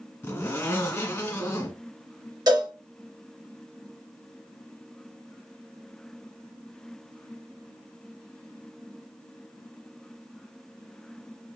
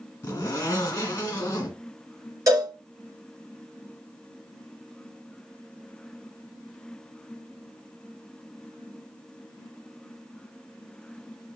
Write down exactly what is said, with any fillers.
(no speech)